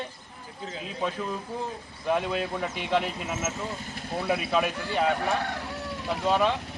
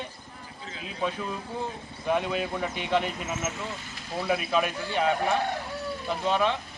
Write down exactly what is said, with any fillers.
ఈ పశువుకు గాలి వేయకుండా టీకాలు వేసిన అన్నట్టు ఫోన్లో రికార్డ్ అవుతుంది యాప్లో. తద్వారా